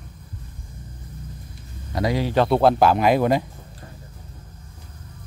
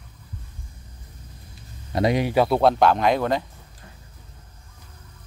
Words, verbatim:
Anh ấy cho tôi ăn tạm ngày rồi đấy.